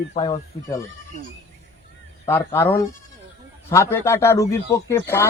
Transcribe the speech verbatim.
পায় হসপিটালে। তার কারণ সাপে কাটা রোগীর পক্ষে পা